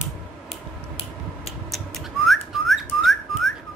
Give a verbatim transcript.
(no speech)